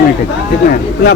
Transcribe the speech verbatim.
तुम्ही